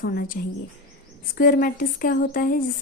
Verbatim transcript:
होना चाहिए। Square matrix क्या होता है? जिस